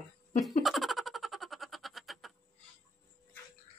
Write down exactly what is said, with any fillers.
(no speech)